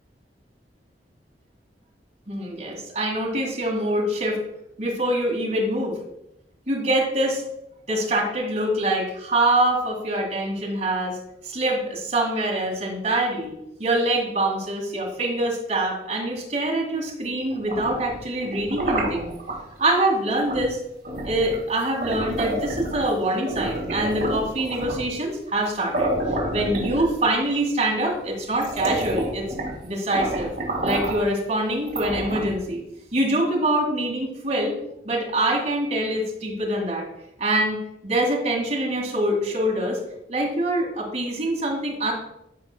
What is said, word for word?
Mhm, yes, I notice your mood shift before you even move. You get this distracted look like half of your attention has slipped somewhere else entirely. Your leg bounces, your fingers tap, and you stare at your screen without actually reading anything. I have learned this. eh, I have learned that this is the warning sign, and the coffee negotiations have started. When you finally stand up, it's not casual, it's decisive, like you are responding to an emergency. You joked about needing fuel, but I can tell it's deeper than that. And there's a tension in your shou- shoulders, like you are appeasing something